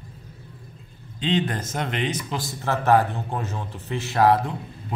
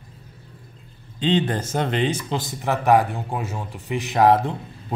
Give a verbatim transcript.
E dessa vez, por se tratar de um conjunto fechado,